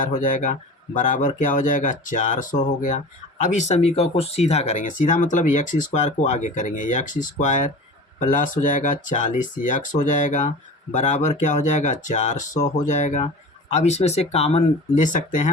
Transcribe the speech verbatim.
हो जाएगा बराबर क्या हो जाएगा चार सौ हो गया। अब इस समीकरण को सीधा करेंगे, सीधा मतलब एक्स स्क्वायर को आगे करेंगे, एक्स स्क्वायर प्लस हो जाएगा चालीस एक्स हो जाएगा बराबर क्या हो जाएगा चार सौ हो जाएगा। अब इसमें से कॉमन ले सकते हैं